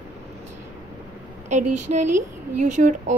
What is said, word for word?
Additionally, you should